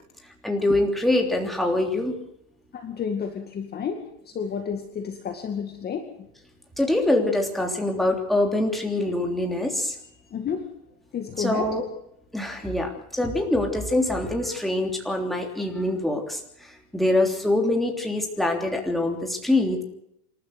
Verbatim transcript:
I'm doing great, and how are you? I'm doing perfectly fine. So, what is the discussion for today? Today we'll be discussing about urban tree loneliness. Mm-hmm. Please go ahead. So, yeah, so I've been noticing something strange on my evening walks. There are so many trees planted along the street,